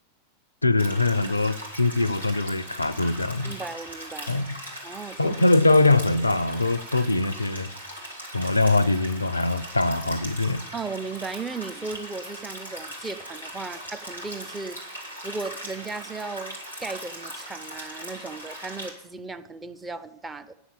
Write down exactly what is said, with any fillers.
对对，你看很多经济活动就会卡就是这样。明白，我明白了。哦，天哪，那个交易量很大，都都比那些什么量化技术都还要大好几倍。哦，我明白，因为你说如果是像这种借款的话，它肯定是，如果人家是要盖个什么厂啊那种的，它那个资金量肯定是要很大的。